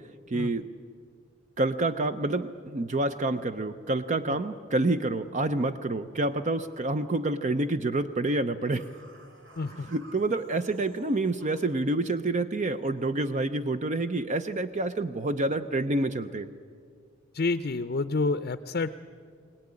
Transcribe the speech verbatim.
कि कल का काम मतलब जो आज काम कर रहे हो, कल का काम कल ही करो, आज मत करो। क्या पता उस काम को कल करने की ज़रूरत पड़े या ना पड़े। तो मतलब ऐसे टाइप के ना मीम्स, वैसे वीडियो भी चलती रहती है और डोगेस भाई की फ़ोटो रहेगी। ऐसे टाइप के आजकल बहुत ज़्यादा ट्रेंडिंग में चलते हैं। जी, जी, वो जो एब्सर्ड